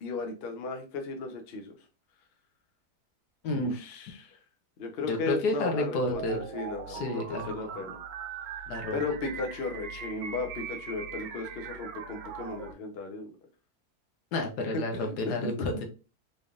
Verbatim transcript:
y varitas mágicas y los hechizos. Mm, Yo creo Yo creo que, que no, Harry Harry Potter, Potter. sí, no, Sí, Harry Potter se Harry- lo pela. la Pero roca. Pikachu es re chimba, Pikachu hay películas que se rompe con Pokémon legendarios. Nah, pero la rompió Harry Potter.